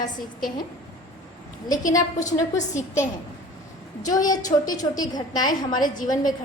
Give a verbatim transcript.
सीखते हैं, लेकिन आप कुछ न कुछ सीखते हैं। जो ये छोटी छोटी घटनाएं हमारे जीवन में